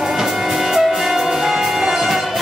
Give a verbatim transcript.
(no speech)